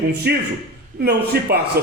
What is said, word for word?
inciso, não se passa